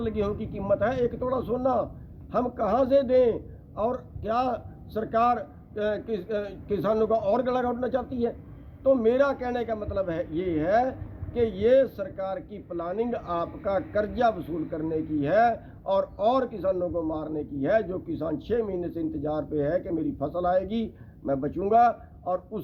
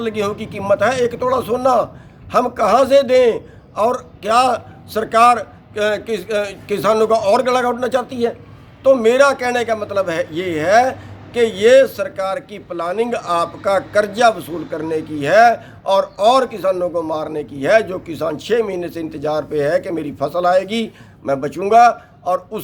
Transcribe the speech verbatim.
गेहूं की कीमत है एक तोड़ा सोना हम कहां से दें, और क्या सरकार किस, किसानों का और गला घोटना चाहती है? तो मेरा कहने का मतलब है ये है कि ये सरकार की प्लानिंग आपका कर्जा वसूल करने की है और और किसानों को मारने की है। जो किसान छः महीने से इंतज़ार पे है कि मेरी फसल आएगी, मैं बचूंगा, और उस